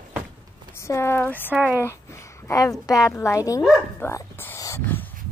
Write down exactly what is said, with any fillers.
So, sorry, I have bad lighting, but